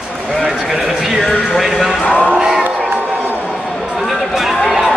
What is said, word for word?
All right, it's going to appear right about now. Another bite at the apple.